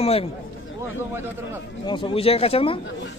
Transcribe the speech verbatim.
Assalomu alaykum. uy joyga qachonmi?